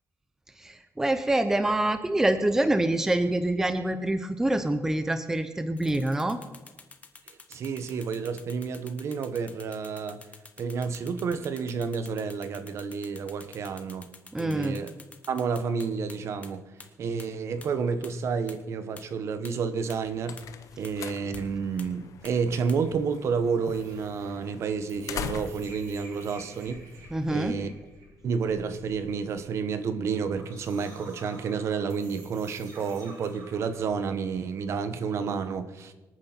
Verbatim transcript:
Uè Fede, ma quindi l'altro giorno mi dicevi che i tuoi piani poi per il futuro sono quelli di trasferirti a Dublino, no? Sì, sì, voglio trasferirmi a Dublino per, eh, per innanzitutto per stare vicino a mia sorella che abita lì da qualche anno, quindi Mm. eh, amo la famiglia, diciamo. E, e poi come tu sai io faccio il visual designer e, mm, e c'è molto molto lavoro in, eh, nei paesi anglofoni, quindi anglosassoni, Mhm. e quindi vorrei trasferirmi, trasferirmi a Dublino perché insomma ecco c'è anche mia sorella, quindi conosce un po', un po' di più la zona, mi, mi dà anche una mano.